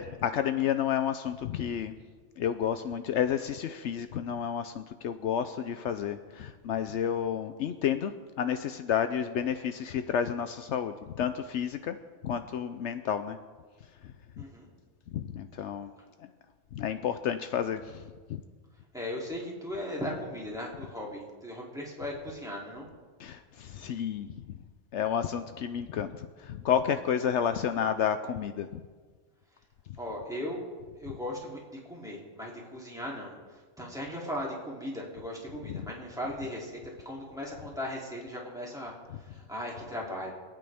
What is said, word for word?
academia não é um assunto que eu gosto muito. Exercício físico não é um assunto que eu gosto de fazer, mas eu entendo a necessidade e os benefícios que traz à nossa saúde, tanto física quanto mental, né? Uhum. Então, é importante fazer. É, eu sei que tu é da comida, né? Do hobby. O hobby principal é cozinhar, não? Sim, é um assunto que me encanta. Qualquer coisa relacionada à comida. Ó, eu, eu gosto muito de comer, mas de cozinhar não. Então, se a gente vai falar de comida, eu gosto de comida, mas não me fale de receita, porque quando começa a contar a receita, já começa a. Ai, que trabalho.